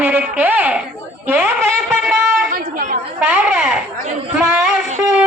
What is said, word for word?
இருக்கு ஏன் பயப்பட பாடுற